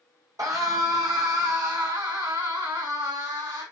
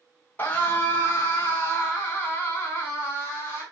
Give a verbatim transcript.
Ah!